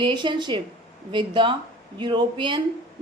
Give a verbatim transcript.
relationship with the European